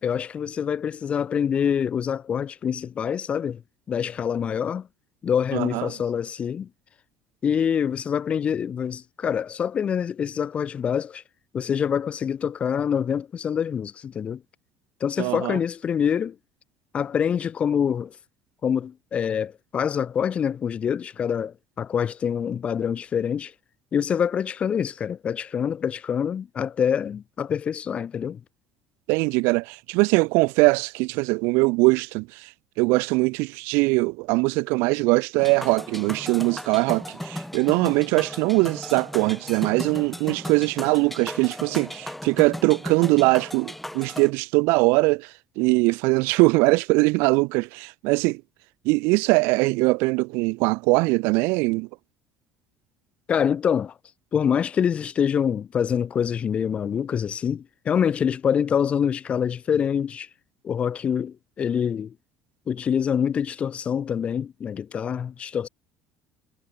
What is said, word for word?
Eu acho que você vai precisar aprender os acordes principais, sabe? Da escala maior, dó, ré, mi, fá, Aham. sol, lá, si. E você vai aprender, você- cara, só aprendendo esses acordes básicos, você já vai conseguir tocar noventa por cento das músicas, entendeu? Então você foca Aham. nisso primeiro, aprende como, como é, faz os acordes, né, com os dedos, cada acorde tem um, um padrão diferente, e você vai praticando isso, cara, praticando, praticando, até aperfeiçoar, entendeu? Entendi, cara. Tipo assim, eu confesso que, tipo assim, o meu gosto, eu gosto muito de. A música que eu mais gosto é rock, meu estilo musical é rock. Eu normalmente eu acho que não uso esses acordes, é mais um, umas coisas malucas, que ele, tipo assim, fica trocando lá, tipo, os dedos toda hora e fazendo, tipo, várias coisas malucas. Mas assim, e- isso é, é- eu aprendo com, com acorde também? Cara, então, por mais que eles estejam fazendo coisas meio malucas assim, realmente eles podem estar usando escalas diferentes. O rock, ele utiliza muita distorção também na guitarra, distorção.